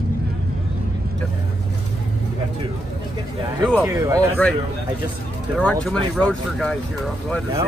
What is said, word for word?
You got two. Yeah, two of them. Oh, great. Two. I just there aren't too many Roadster guys here. I'm glad to no, see